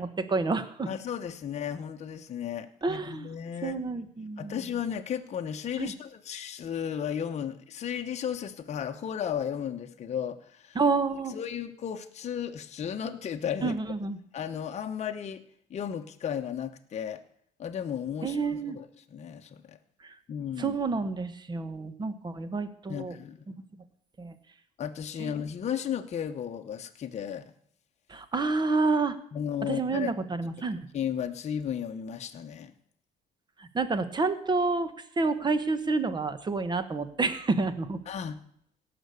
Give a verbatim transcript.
もってこいの。あ、そうですね。本当ですね。そうね、なんですね。私はね、結構ね、推理小説は読む、推理小説とかホラーは読むんですけど、おそうー。いうこう、普通、普通のって言ったらあれうんうだけど、んうんあの、あんまり読む機会がなくて、あ、でも面白そうええ、ですね、それ。うん。そうなんですよ。なんか意外とね、面白くて。私、あの、で、東野圭吾が好きで、ああ、私もあの、彼の読んだことあります。はい。作品は随分読みましたね。なんかあの、ちゃんと伏線を回収するのがすごいなと思って。あの、ああ。